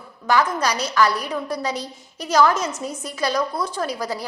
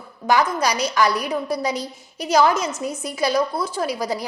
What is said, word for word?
భాగంగానే ఆ లీడ్ ఉంటుందని, ఇది ఆడియన్స్ని సీట్లలో కూర్చోనివ్వదని